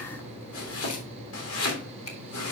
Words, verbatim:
(no speech)